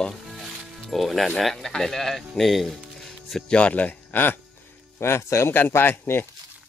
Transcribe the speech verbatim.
โอ้นั่นฮะนี่สุดยอดเลยอ่ะมาเสริมกันไปนี่